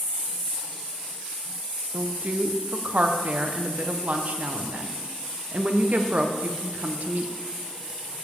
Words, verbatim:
You'll do for car fare and a bit of lunch now and then. And when you get broke, you can come to me.